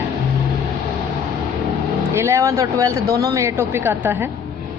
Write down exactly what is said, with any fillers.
Eleventh और twelfth दोनों में ये टॉपिक आता है।